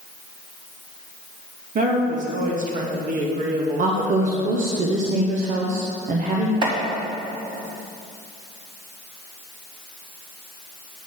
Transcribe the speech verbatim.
Pharaoh was quite struck at the agreeable. Up goes close to this neighbor's house and having